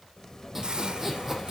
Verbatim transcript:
(no speech)